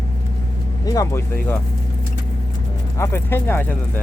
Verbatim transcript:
이거 한번 보시죠. 이거 어, 앞에 텟냐 하셨는데